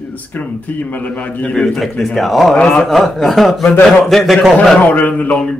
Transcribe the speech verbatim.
skrumteam eller magi. Det blir tekniska. Ja, ja, ja. Men där, det, det kommer. Här har du en lång